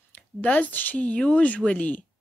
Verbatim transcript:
Does she usually